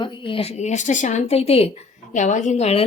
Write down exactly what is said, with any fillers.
ಎಷ್ಟು ಶಾಂತ ಐತಿ, ಯಾವಾಗ ಹಿಂಗೆ ಅಳಲ್ಲ.